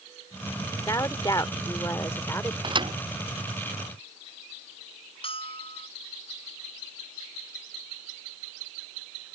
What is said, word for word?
Without a doubt, he was. Without a doubt.